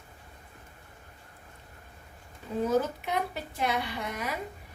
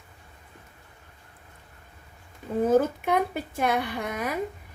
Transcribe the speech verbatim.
Mengurutkan pecahan